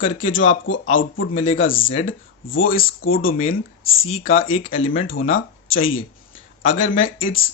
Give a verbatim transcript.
करके जो आपको आउटपुट मिलेगा Z, वो इस कोडोमेन C का एक एलिमेंट होना चाहिए। अगर मैं इस